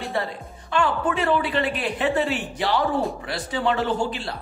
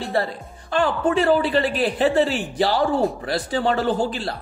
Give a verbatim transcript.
ಆ ಪುಡಿ ರೌಡಿಗಳಿಗೆ ಹೆದರಿ ಯಾರೂ ಪ್ರಶ್ನೆ ಮಾಡಲು ಹೋಗಿಲ್ಲ.